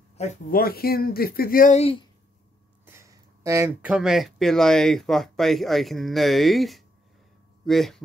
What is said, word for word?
Thanks for watching this video. And comment below what base I can use with